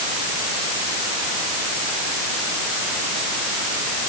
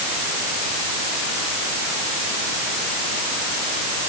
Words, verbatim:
(no speech)